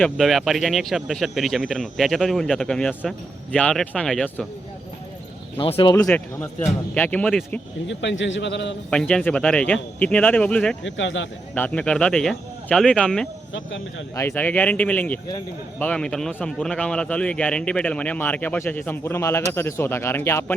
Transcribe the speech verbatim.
शब्द व्यापारीचे आणि एक शब्द शेतकरीच्या मित्रांनो, त्याच्यातच होऊन जातं कमी जास्त, ज्या रेट सांगायचा असतो. नमस्ते बबलू सेठ. नमस्ते. क्या कीमत है इसकी? इनकी पंचानवे बता रहा था. पंचानवे बता रहे क्या? कितने दांत है बबलू सेठ? एक दांत है. दांत में करदात है क्या? चालू है काम में? सब काम में चालू है. ऐसा काय गॅरंटी मिळेंगी? गॅरंटी. बघा मित्रांनो, संपूर्ण कामाला चालू आहे, गॅरंटी भेटेल म्हणे. मार्क्या बशाची संपूर्ण मालक असतात ते स्वतः, कारण की आपण